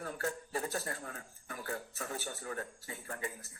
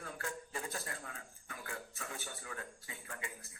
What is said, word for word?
നമുക്ക് ലഭിച്ച സ്നേഹമാണ് നമുക്ക് സഹവിശ്വാസികളോട് സ്നേഹിക്കാൻ കഴിയുന്ന സ്നേഹം.